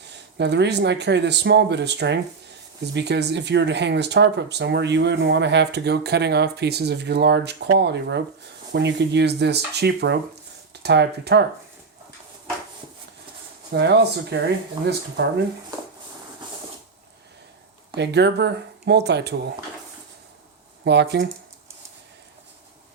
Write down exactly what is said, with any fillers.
Now the reason I carry this small bit of string is because if you were to hang this tarp up somewhere, you wouldn't want to have to go cutting off pieces of your large quality rope when you could use this cheap rope to tie up your tarp. And I also carry, in this compartment, a Gerber multi-tool. Locking.